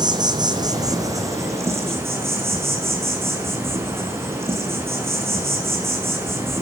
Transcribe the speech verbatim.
(no speech)